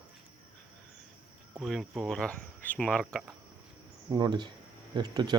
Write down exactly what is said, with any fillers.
ಕುವೆಂಪು ಅವರ ಸ್ಮಾರಕ ನೋಡಿ ಎಷ್ಟು ಚೆನ್ನಾಗಿ